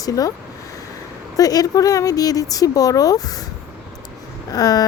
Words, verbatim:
ছিল। তো এরপরে আমি দিয়ে দিচ্ছি বরফ।